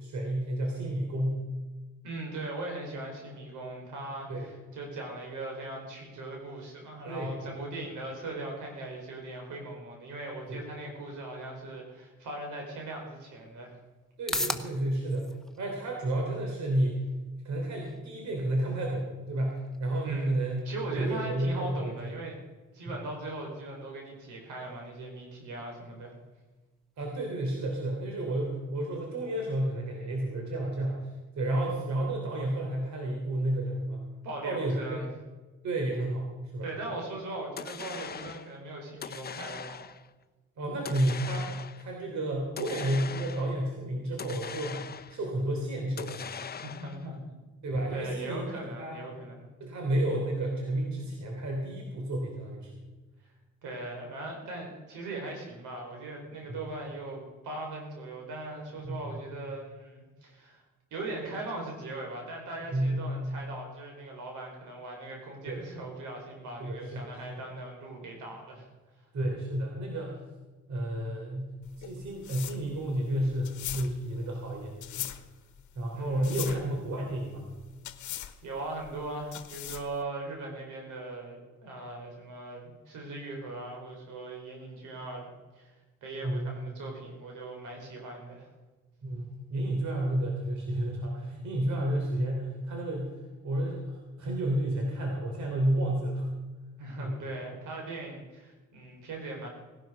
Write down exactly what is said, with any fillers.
悬疑片，叫《新迷宫》。嗯，对，我也很喜欢《新迷宫》，它对就讲了一个非常曲折的故事嘛，然后对整部电影的色调看起来也是有点灰蒙蒙的，因为我记得它对那个故事好像是发生在天亮之前的。对对对对，是的。而且它主要真的是你可能看一第一遍可能看不太懂，对吧？然后呢，可嗯，能其实我觉得它还回忆可能会挺好懂的，更多一些。因为基本到最后基本都给你解开了嘛，那些谜题啊什么的。啊，对对，是的，是的，就是我我说的中间的时候，可能感觉哎怎么是这样这样，对，然后然后那个导演后来还拍了一部那个叫什么爆裂无声。《爆裂无声》，对，也很好，是吧？对，但我说实话，我觉得爆裂无声可能没有新迷宫拍的好。哦，那肯定，他他这个我感觉他这个导演出名之后就受很多限制，对吧？因为对，也《新迷宫》有可能，也是他有可能。是他没有那个成名之前拍的第一部作品，相当于是，对，反正但其实也还行吧，我记得那个豆瓣也有八分左右，但说实话，我觉得嗯，有点开放式结尾吧，但大家其实都能猜到，就是那个老板可能玩那个弓箭的对，时候，不小心把是的，那个是的，小男孩是的。当成鹿给打了。对，是的，那个，呃，新新呃新迷宫的确是是比那个好一点。然后你有看过国外电影吗？有啊，很多啊，比如说日本那边的啊、什么《四肢愈合》啊，或者说岩井俊二、北野武他们的作品，我就蛮喜欢的。嗯，《隐隐卷儿》那个的确时间有点长，《隐隐卷儿》这个时间，他那个我是很久很久以前看的，我现在都已经忘记了。对，他的电影，嗯，片子也蛮